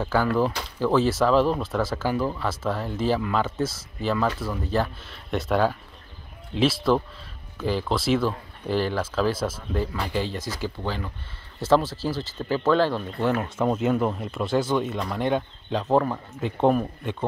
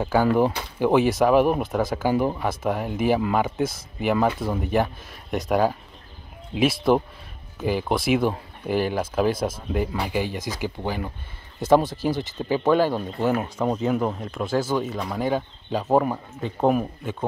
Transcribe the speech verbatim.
sacando, hoy es sábado, lo estará sacando hasta el día martes, día martes donde ya estará listo, eh, cocido eh, las cabezas de maguey. Así es que pues bueno, estamos aquí en Xochitepec, Puebla, donde bueno, estamos viendo el proceso y la manera, la forma de cómo, de cómo